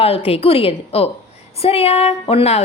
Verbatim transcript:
வாழ்க்கைக்குரியது. ஓ சரியா? ஒன்றாவது